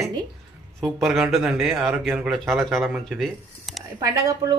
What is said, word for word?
Super గా ఉంటుందండి, ఆరోగ్యానికి కూడా చాలా చాలా మంచిది. పండగప్పుడు